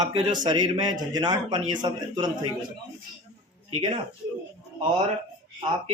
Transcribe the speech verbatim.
आपके जो शरीर में झंझनाहटपन ये सब तुरंत सही हो सकता है, ठीक है ना। और आपके